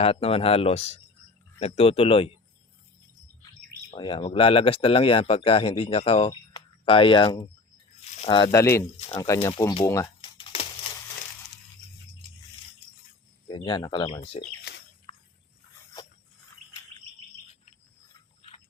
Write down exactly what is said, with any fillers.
Lahat naman halos nagtutuloy. Ayan, maglalagas na lang yan pagka hindi niya ka, oh, kayang uh, dalin ang kanyang pumbunga. Ganyan ang kalamansi.